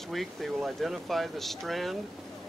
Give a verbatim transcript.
This week they will identify the strand